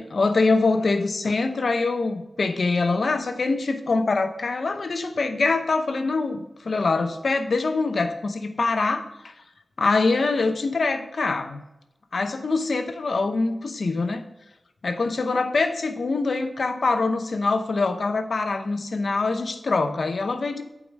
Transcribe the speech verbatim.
Ontem eu voltei do centro, aí eu peguei ela lá, só que aí não tive como parar o carro. Ela, "Ah, mas deixa eu pegar e tal." Eu falei, não. Eu falei, Laura, espera, deixa algum lugar que eu conseguir parar, aí eu eu te entrego o carro. Aí só que no centro é impossível, né? Aí quando chegou na Pedro segundo, aí o carro parou no sinal. Eu falei, ó, o carro vai parar ali no sinal, a gente troca. Aí ela veio de